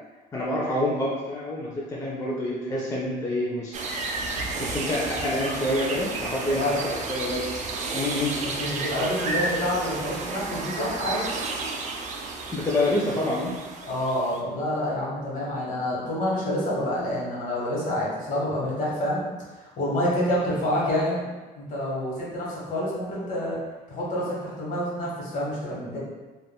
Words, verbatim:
أنا باعرف أعوم آه، بس أنا أول ما نزلت هناك برضه إيه، تحس إن أنت إيه، مش كنت أنت قلقان شوية كده، فحرفيًا بتبقى لذيذة طبعًا آه. اه لا لا يا عم تمام عادي، انا طول ما انا مش لابسها ببقى قلقان، انما لو لابسها عادي، اصل أنا ببقى مرتاح فاهم. والميه كده كده بترفعك يعني. انت لو سبت نفسك خالص ممكن ت... تحط راسك تحت الميه وتتنفس فاهم، مش تبقى متضايق.